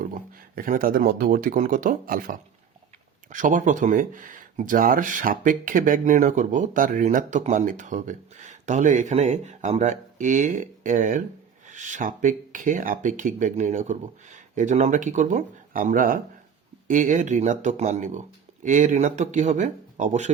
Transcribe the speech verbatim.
করব। এখানে তাদের মধ্যবর্তী কোণ কত? আলফা। সবার প্রথমে যার সাপেক্ষে বেগ নির্ণয় করব তার ঋণাত্মক মান নিতে হবে। তাহলে এখানে আমরা এ এর সাপেক্ষে আপেক্ষিক বেগ নির্ণয় করব। এই জন্য আমরা কি করব? আমরা এ এর ঋণাত্মক মান নিব। এ এর ঋণাত্মক কি হবে? অবশ্যই